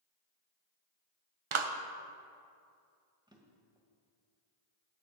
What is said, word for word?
(no speech)